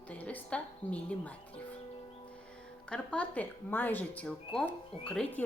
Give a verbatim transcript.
чотириста міліметрів. Карпати майже цілком укриті